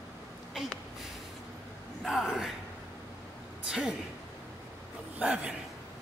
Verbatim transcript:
eight, nine, ten, eleven.